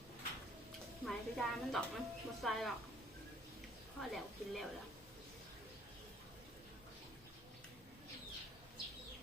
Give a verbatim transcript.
หมายกระจายมันดอกนะมาใส่หรอกพอแล้วกินแล้วแล้ว